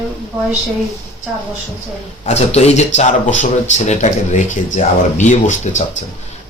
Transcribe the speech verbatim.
বয়স এই চার বছর চলে। আচ্ছা, তো এই যে চার বছরের ছেলেটাকে রেখে যে আবার বিয়ে বসতে চাচ্ছেন,